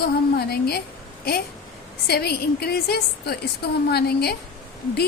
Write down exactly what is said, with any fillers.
तो हम मानेंगे ए। सेविंग इंक्रीजेस तो इसको हम मानेंगे डी।